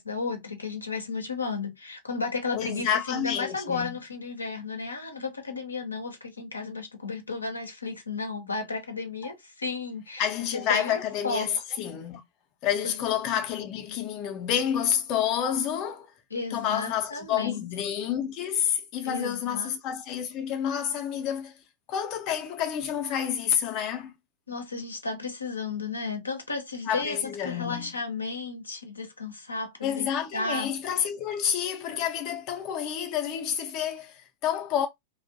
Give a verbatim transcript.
da outra, que a gente vai se motivando. Quando bater aquela preguiça, assim, ainda mais agora Exatamente. no fim do inverno, né: "Ah, não vou pra academia não, vou ficar aqui em casa embaixo do cobertor vendo Netflix", não, vai pra academia sim, A gente porque vai pra não academia pode. sim, pra gente colocar aquele biquininho bem gostoso, tomar os nossos bons Exatamente. drinks e fazer os nossos passeios, Exatamente. porque, nossa amiga, quanto tempo que a gente não faz isso, né? Nossa, a gente tá precisando, né, tanto pra se Tá ver, quanto pra precisando. relaxar a mente, descansar, aproveitar. Exatamente, pra se curtir, porque a vida é tão corrida, a gente se vê tão pouco.